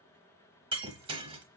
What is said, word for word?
(no speech)